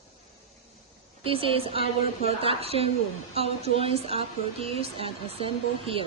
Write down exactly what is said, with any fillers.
This is our production room. All drawings are produced and assembled here.